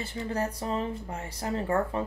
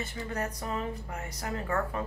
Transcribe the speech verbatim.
You guys remember that song by Simon Garfunkel?